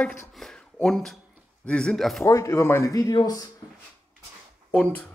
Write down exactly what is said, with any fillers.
und sie sind erfreut über meine Videos und